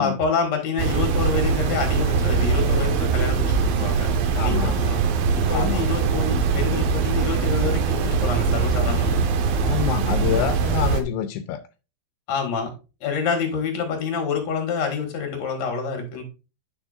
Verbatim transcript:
அப்போலாம் பார்த்தீங்கன்னா இருபத்தோரு வயதுங்கிறதே அதிகபட்சம். இது இருபத்தோரு வயதுல கல்யாணம் முடிச்சு கொடுப்பாங்க. ஆமாம். இப்போ வந்து இருபத்தொன்று பெண்களுக்கு வந்து இருபத்தி ஏழு வரைக்கும் போகிறாங்க சர்வசாதாரணம். ஆமாம், அது அமைஞ்சு போச்சு இப்போ. ஆமா. ரெண்டாவது இப்போ வீட்ல பார்த்தீங்கன்னா ஒரு குழந்தை அதிகபட்சம் ரெண்டு குழந்தை அவ்வளோதான் இருக்கு.